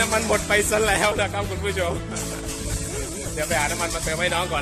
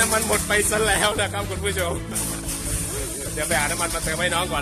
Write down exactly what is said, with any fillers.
น้ำมันหมดไปซะแล้วนะครับคุณผู้ชมเดี๋ยวไปหาน้ำมันมาเติมให้น้องก่อน